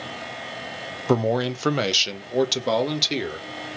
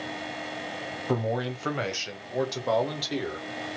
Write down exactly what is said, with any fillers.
For more information or to volunteer,